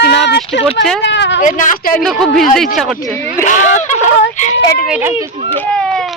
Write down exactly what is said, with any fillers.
কিনা বৃষ্টি পড়ছে, খুব ভিজতে ইচ্ছা করছে।